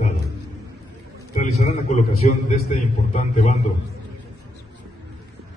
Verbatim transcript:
Realizarán la colocación de este importante bando